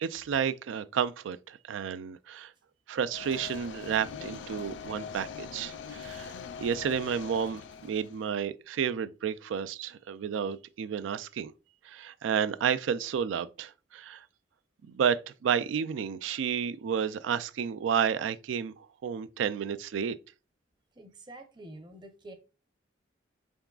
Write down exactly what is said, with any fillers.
It's like uh, comfort and frustration wrapped into one package. Yesterday, my mom made my favorite breakfast uh, without even asking, and I felt so loved. But by evening, she was asking why I came home ten minutes late. Exactly, you know, the care